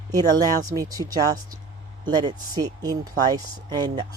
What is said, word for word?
it allows me to just let it sit in place and